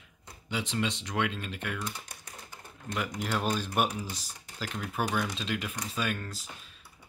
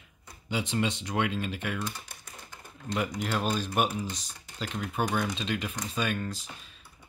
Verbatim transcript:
That's a message waiting indicator. But you have all these buttons that can be programmed to do different things.